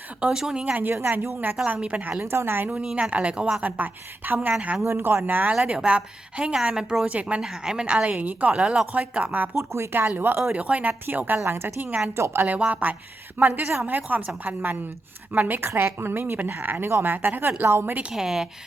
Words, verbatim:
เออช่วงนี้งานเยอะงานยุ่งนะกำลังมีปัญหาเรื่องเจ้านายนู่นนี่นั่นอะไรก็ว่ากันไปทำงานหาเงินก่อนนะแล้วเดี๋ยวแบบให้งานมันโปรเจกต์มันหายมันอะไรอย่างนี้ก่อนแล้วเราค่อยกลับมาพูดคุยกันหรือว่าเออเดี๋ยวค่อยนัดเที่ยวกันหลังจากที่งานจบอะไรว่าไปมันก็จะทำให้ความสัมพันธ์มันมันไม่แคร็กมันไม่มีปัญหานึกออกไหมแต่ถ้าเกิดเราไม่ได้แคร์